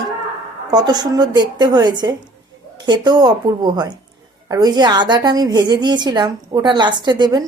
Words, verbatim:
কত সুন্দর দেখতে হয়েছে, খেতেও অপূর্ব হয়। আর ওই যে আদাটা আমি ভেজে দিয়েছিলাম ওটা লাস্টে দেবেন,